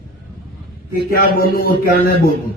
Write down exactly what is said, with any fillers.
कि क्या बोलूं और क्या नहीं बोलूं।